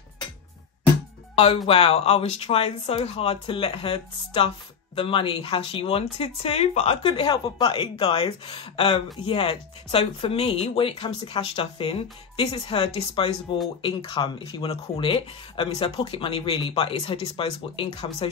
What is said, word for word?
Oh wow, I was trying so hard to let her stuff the money how she wanted to, but I couldn't help but butt in, guys. Um, yeah, so for me, when it comes to cash stuffing, this is her disposable income, if you want to call it. Um, it's her pocket money really, but it's her disposable income. So